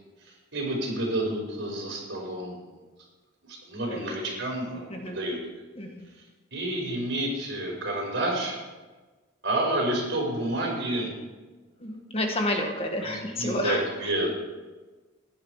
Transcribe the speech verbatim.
Либо тебе дадут за столом, что многим новичкам не Мгм. дают, Мгм. и иметь э, карандаш, а листок бумаги, М. Ну, это самое легкое, да, из всего. да, тебе